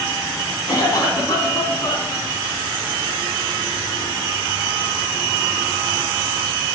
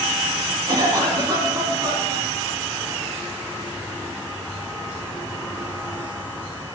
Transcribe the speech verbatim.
(no speech)